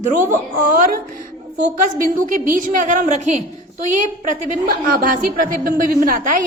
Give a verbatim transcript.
ध्रुव और फोकस बिंदु के बीच में अगर हम रखें तो ये प्रतिबिंब आभासी प्रतिबिंब भी बनाता है।